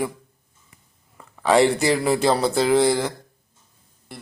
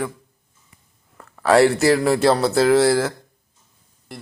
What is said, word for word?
ആയിരത്തി എണ്ണൂറ്റി അമ്പത്തേഴ് പേര്